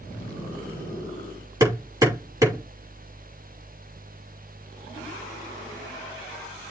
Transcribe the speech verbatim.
(no speech)